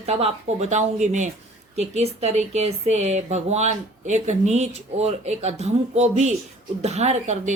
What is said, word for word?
तब आपको बताऊंगी मैं कि किस तरीके से भगवान एक नीच और एक अधम को भी उद्धार कर दे